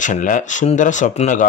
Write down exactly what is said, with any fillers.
செக்ஷனில் சுந்தர சொப்னகா